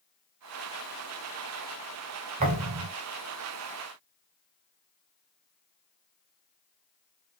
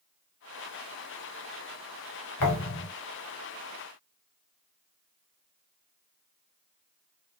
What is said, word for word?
(no speech)